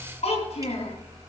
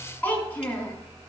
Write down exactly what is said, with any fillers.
Enter.